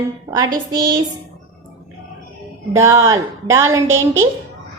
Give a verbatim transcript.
What is this? Doll. Doll అంటే ఏంటి?